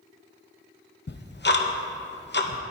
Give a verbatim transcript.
(no speech)